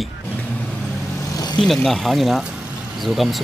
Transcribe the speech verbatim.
Hinat na hangina zo kam